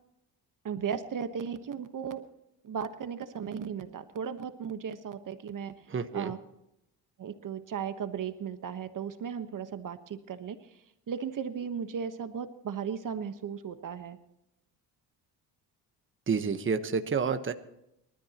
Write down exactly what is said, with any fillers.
व्यस्त रहते हैं कि उनको बात करने का समय ही नहीं मिलता। थोड़ा बहुत मुझे ऐसा होता है कि मैं हुँ, हुँ। अ, एक चाय का ब्रेक मिलता है तो उसमें हम थोड़ा-सा बातचीत कर लें, लेकिन फिर भी मुझे ऐसा बहुत भारी-सा महसूस होता है। जी, देखिए अक्सर क्या होता है